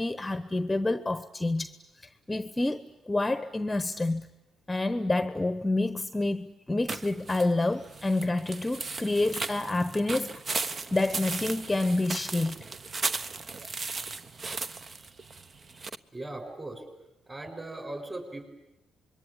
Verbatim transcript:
we are capable of change. We feel quiet inner strength, and that hope mixed, me, mixed with our love and gratitude creates a happiness that nothing can be shaped. Yeah, of course. And uh, also, people